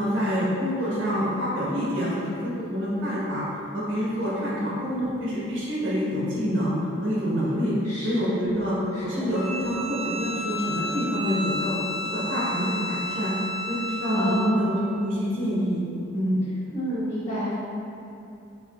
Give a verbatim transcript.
在工作上发表意见和提出不同的看法，和别人做探讨沟通，这是必须的一种技能和一种能力。所以我觉得我是有非常迫切的要求，想在这方面得到一个大幅度的改善，所以不知道能不能给我提供一些建议？嗯。嗯，明白。